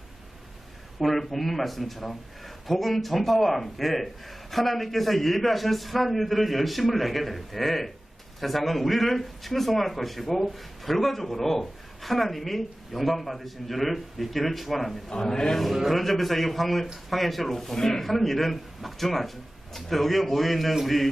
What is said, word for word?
오늘 본문 말씀처럼 복음 전파와 함께 하나님께서 예비하신 선한 일들을 열심을 내게 될 때 세상은 우리를 칭송할 것이고 결과적으로 하나님이 영광 받으신 줄을 믿기를 축원합니다. 아멘. 그런 점에서 이 황, 황현실 로펌이 하는 일은 막중하죠. 또 여기에 모여있는 우리